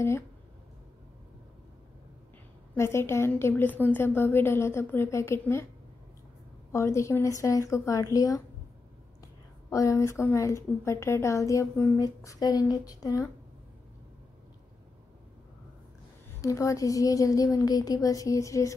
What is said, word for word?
वैसे ten table spoon से above भी डाला था पूरे पैकेट में। और देखिए मैंने इस तरह इसको काट लिया और हम इसको मेल्ट बटर डाल दिया, मिक्स करेंगे अच्छी तरह। ये बहुत ईजी है, जल्दी बन गई थी, बस ये